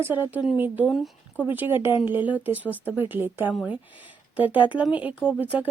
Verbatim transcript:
बाजारातून मी दोन कोबीचे गड्डे आणलेले होते, स्वस्त भेटले त्यामुळे. तर त्यातला मी एक कोबीचा